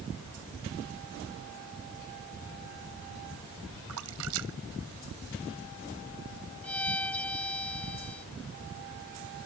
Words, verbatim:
(no speech)